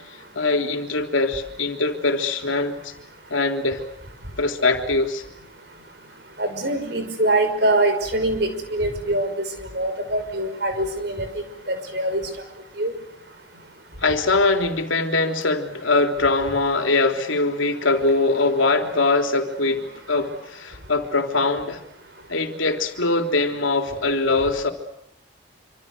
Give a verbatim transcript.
uh, interper- interpersonal and perspectives. Absolutely, it's like uh, extending the experience beyond the scene. What about you? Have you seen anything that's really stuck with you? I saw an independence uh, uh, drama a few weeks ago. Uh, what was a quite uh, uh, profound. It explored them of a loss